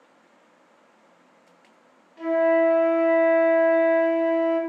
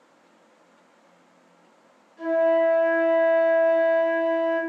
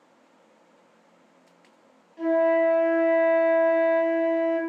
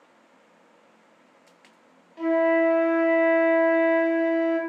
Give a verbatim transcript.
(no speech)